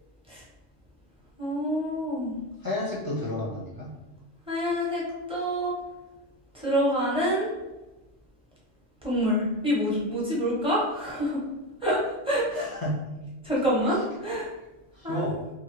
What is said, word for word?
오. 하얀색도 들어간다니까? 하얀색도 들어가는 동물이 뭐, 뭐지? 뭘까? 잠깐만. 어.